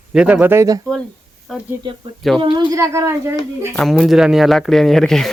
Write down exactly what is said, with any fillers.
લેતા બતાવી દે. જો આ મુંજરા ની આ લાકડી ની હરકે